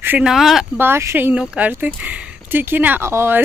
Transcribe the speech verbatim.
श्रीना बात शहीनो करते, ठीक है ना। और